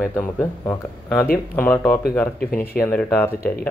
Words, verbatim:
നമുക്ക് നോക്കാം. ആദ്യം നമ്മളെ ടോപ്പിക് കറക്റ്റ് ഫിനിഷ് ചെയ്യാൻ ഒരു ടാർഗറ്റ് ആയിരിക്കും.